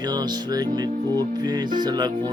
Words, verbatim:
Dios, ven mi cupi, se la